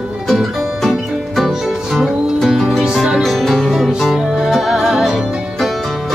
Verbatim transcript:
(no speech)